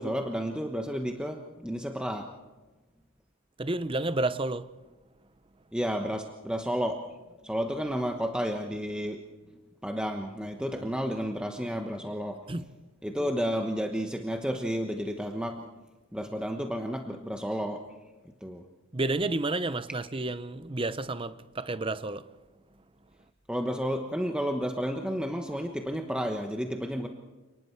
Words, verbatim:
Soalnya Padang itu berasal lebih ke jenisnya perak. Tadi bilangnya beras Solo. Iya, beras beras Solo. Solo itu kan nama kota ya di Padang. Nah itu terkenal dengan berasnya, beras Solo. Itu udah menjadi signature sih, udah jadi trademark. Beras Padang tuh paling enak beras Solo. Itu. Bedanya di mananya Mas nasi yang biasa sama pakai beras Solo? Kalau beras Solo kan kalau beras Padang itu kan memang semuanya tipenya pera ya. Jadi tipenya bukan